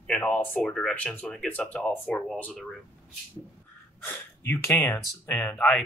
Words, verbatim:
in all four directions when it gets up to all four walls of the room. You can, and I